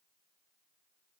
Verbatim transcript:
(no speech)